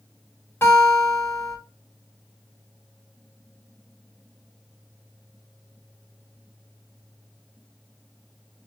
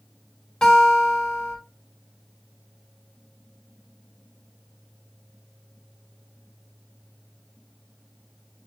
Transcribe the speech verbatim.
(no speech)